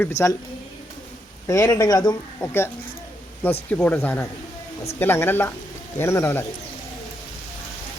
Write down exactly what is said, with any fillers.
പിടിപ്പിച്ചാൽ തേനുണ്ടെങ്കിൽ അതും ഒക്കെ നശിച്ചു പോകുന്ന സാധനമാണ്. നശിക്കല്ല, അങ്ങനെയല്ല, തേനൊന്നും ഉണ്ടാവില്ല. അത്